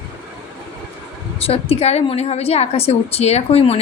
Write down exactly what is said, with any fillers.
সত্যিকারে মনে হবে যে আকাশে উঠছি, এরকমই মনে